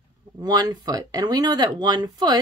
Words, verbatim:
one foot. And we know that one foot